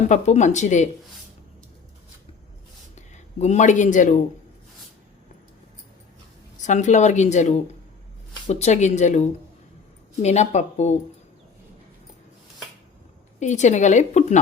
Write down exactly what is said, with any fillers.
పప్పు మంచిదే. గుమ్మడి గింజలు, సన్ఫ్లవర్ గింజలు, పుచ్చ గింజలు, మినపప్పు, ఈ శనగలే పుట్నాలు.